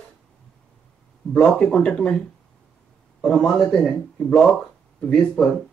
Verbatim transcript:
block के contact में है और हम मान लेते हैं कि ब्लॉक बेस पर